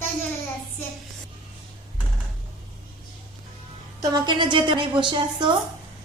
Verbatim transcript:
তোমাকে না যেতে নেই, বসে আসো।